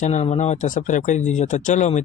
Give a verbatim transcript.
ચેનલમાં ન હોય તો સબસ્ક્રાઈબ કરી દીજો. તો ચલો મિત્રો.